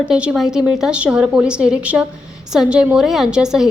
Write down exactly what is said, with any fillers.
घटनेची माहिती मिळताच शहर पोलीस निरीक्षक संजय मोरे यांच्यासहित